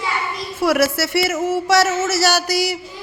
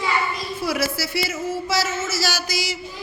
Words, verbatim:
फुर्र से फिर ऊपर उड़ जाती।